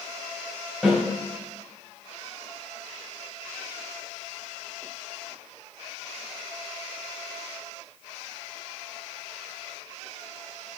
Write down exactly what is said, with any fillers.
(no speech)